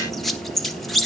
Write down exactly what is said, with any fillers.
(no speech)